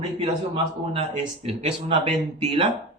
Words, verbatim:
Una inspiración más una es, es una ventila